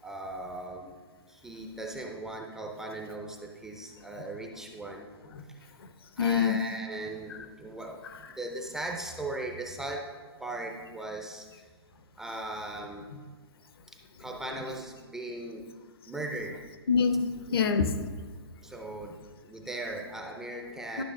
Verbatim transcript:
Um, he doesn't want Kalpana knows that he's a rich one. Mm. And what the, the sad story, the sad part was um, Kalpana was being murdered. Mm. Yes. So there, uh, American